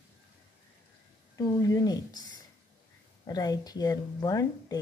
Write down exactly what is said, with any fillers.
two units. Write here one